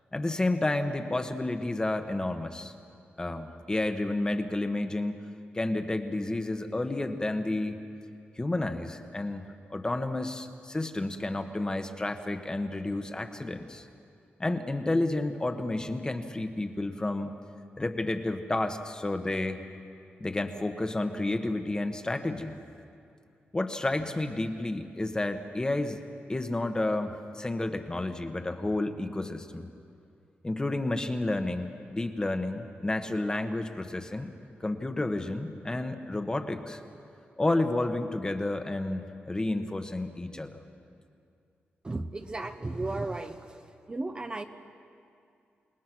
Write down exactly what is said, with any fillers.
At the same time, the possibilities are enormous. Uh, A I driven medical imaging can detect diseases earlier than the human eyes, and autonomous systems can optimize traffic and reduce accidents. And intelligent automation can free people from repetitive tasks so they, they can focus on creativity and strategy. What strikes me deeply is that A I is, is not a single technology but a whole ecosystem, including machine learning, deep learning, natural language processing, computer vision, and robotics, all evolving together and reinforcing each other. Exactly, you are right. You know, and I